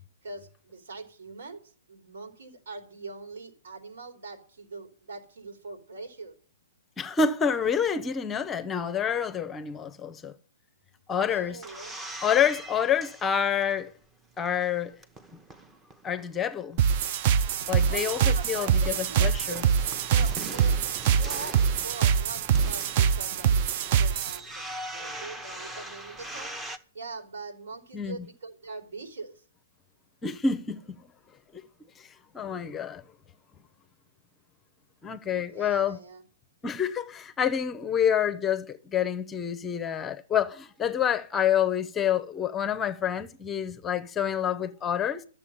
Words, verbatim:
Because besides humans, monkeys are the only animal that kill that kills for pleasure. Really, I didn't know that. No, there are other animals also. Otters, otters, otters are are are the devil. Like they also kill because of pleasure. Yeah, but monkeys do it Hmm. because they are vicious. Oh my god. Okay, Yeah, yeah, well, yeah. I think we are just g- getting to see that. Well, that's why I always tell w- one of my friends. He's like so in love with otters,